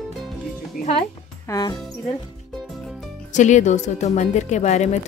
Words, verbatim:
हाय हाँ इधर। चलिए दोस्तों, तो मंदिर के बारे में